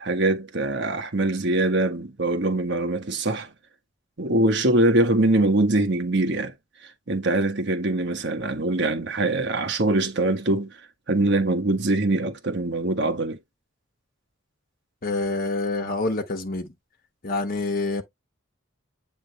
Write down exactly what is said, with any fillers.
حاجات آه، أحمال زيادة، بقول لهم المعلومات الصح. والشغل ده بياخد مني مجهود ذهني كبير يعني. انت عايزك تكلمني مثلا عن، قول لي عن ح- عن شغل اشتغلته خد منك مجهود ذهني اكتر من مجهود عضلي. أه هقول لك يا زميلي، يعني